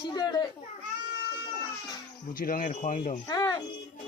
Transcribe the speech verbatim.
মুচি রঙের খোয়াং ডং। হ্যাঁ।